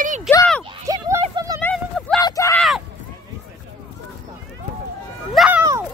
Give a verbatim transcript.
Go! Keep away from the man in the black hat! No!